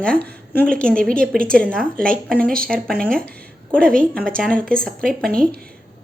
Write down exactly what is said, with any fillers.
உங்களுக்கு இந்த வீடியோ பிடிச்சிருந்தா லைக் பண்ணுங்கள், ஷேர் பண்ணுங்கள். கூடவே நம்ம சேனலுக்கு சப்ஸ்கிரைப் பண்ணி